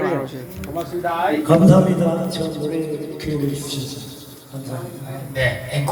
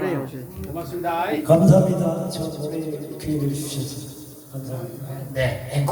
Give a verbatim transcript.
고맙습니다. 감사합니다. 저 노래 기회를 주셔서 감사합니다. 네.